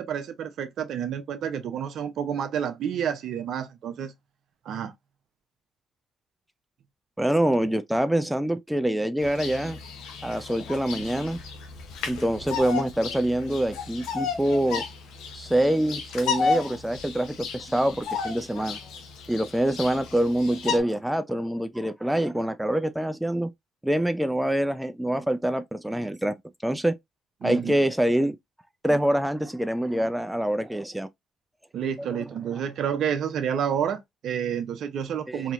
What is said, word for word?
me parece perfecta teniendo en cuenta que tú conoces un poco más de las vías y demás, entonces, ajá. Bueno, yo estaba pensando que la idea es llegar allá a las ocho de la mañana, entonces podemos estar saliendo de aquí tipo seis, seis y media, porque sabes que el tráfico es pesado porque es fin de semana. Y los fines de semana todo el mundo quiere viajar, todo el mundo quiere playa, y con la calor que están haciendo, créeme que no va a haber, no va a faltar las personas en el tráfico. Entonces, hay que salir tres horas antes si queremos llegar a, a la hora que deseamos. Listo, listo. Entonces, creo que esa sería la hora. Eh, entonces, yo se los comunico